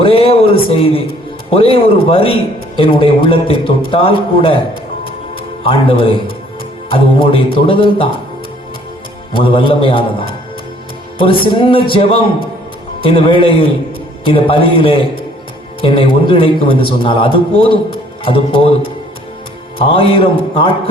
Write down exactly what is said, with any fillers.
ஒரே ஒரு செய்தி, ஒரே ஒரு வரி என்னுடைய உள்ளத்தை தொட்டால் கூட, ஆண்டவரே அது உங்களுடைய தொடுதல் தான், உமது வல்லமையானதான். ஒரு சின்ன ஜெபம் இந்த வேளையில் இந்த பலியிலே என்னை ஒன்றிணைக்கும் என்று சொன்னால் அது போதும், அது போதும். ஆயிரம் நாட்கள்